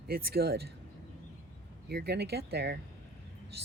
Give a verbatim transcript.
It's good. You're gonna get there.